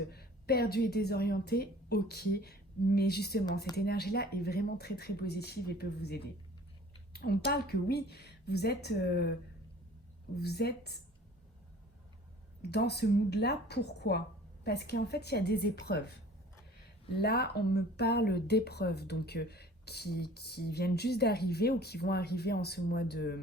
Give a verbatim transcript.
perdu et désorienté, ok, mais justement cette énergie-là est vraiment très très positive et peut vous aider. On parle que oui, vous êtes, euh, vous êtes dans ce mood-là, pourquoi? Parce qu'en fait il y a des épreuves. Là on me parle d'épreuves, donc euh, qui, qui viennent juste d'arriver ou qui vont arriver en ce mois de...